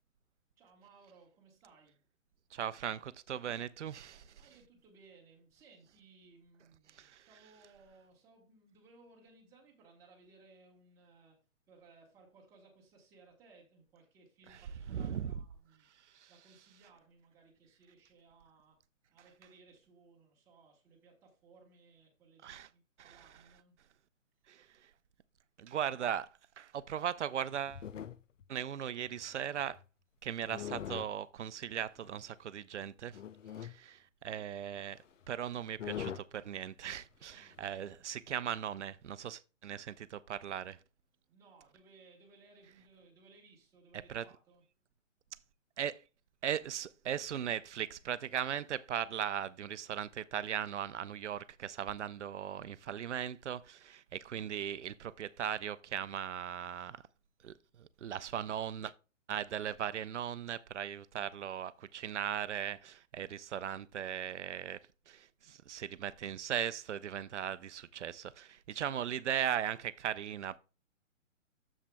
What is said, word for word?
Ciao Mauro, come stai? Ciao Franco, tutto bene e tu? Ah, io tutto bene. Senti, mh, stavo, stavo- mh, dovevo organizzarmi per andare a vedere un, eh, per eh, fare qualcosa questa sera. Te, eh, qualche film particolare da, mh, da consigliarmi, magari che si riesce a, a reperire su, non lo so, sulle piattaforme, quelle di- online? Guarda, ho provato a guardarne uno ieri sera che mi era stato consigliato da un sacco di gente, eh, però non mi è piaciuto per niente. Eh, si chiama None, non so se ne hai sentito parlare. No, dove, dove l'hai dove- dove l'hai visto? Dove È, l'hai pra- trovato? è- è su è su Netflix, praticamente parla di un ristorante italiano a, a New York che stava andando in fallimento e quindi il proprietario chiama l- la sua nonna e delle varie nonne per aiutarlo a cucinare e il ristorante s- si rimette in sesto e diventa di successo. Diciamo, l'idea è anche carina,